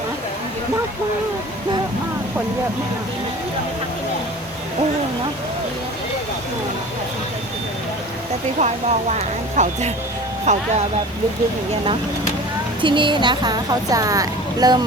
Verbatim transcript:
มากมากเยอะมากคนเยอะมากเออเนาะแต่พี่พลอยบอกว่าเขาจะเขาจะแบบดึกๆอย่างเงี้ยเนาะที่นี่นะคะเขาจะเริ่ม